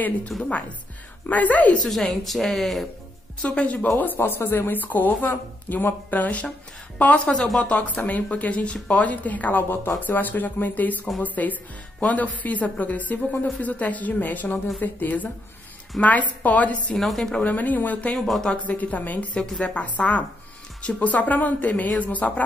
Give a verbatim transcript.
ele e tudo mais. Mas é isso, gente. É super de boas. Posso fazer uma escova e uma prancha. Posso fazer o botox também, porque a gente pode intercalar o botox. Eu acho que eu já comentei isso com vocês quando eu fiz a progressiva ou quando eu fiz o teste de mecha, eu não tenho certeza. Mas pode sim, não tem problema nenhum. Eu tenho o botox aqui também, que se eu quiser passar, tipo, só pra manter mesmo, só pra